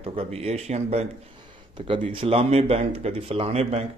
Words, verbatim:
तो कभी Asian bank, तो कभी इस्लामी बैंक, तो कभी फलाने बैंक।